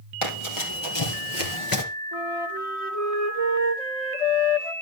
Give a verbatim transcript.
(no speech)